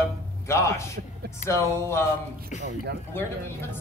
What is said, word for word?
Um, gosh. So, um, oh, you got it? Where do we even